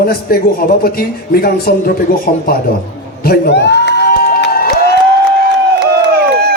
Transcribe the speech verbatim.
গণেশ পেগু সভাপতি, মৃগাং চন্দ্র পেগু সম্পাদক। ধন্যবাদ।